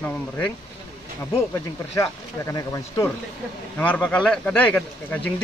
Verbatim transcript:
Nomor ring, abu kajing persia ya kena kawan setur. Nomor bakal kadai kajing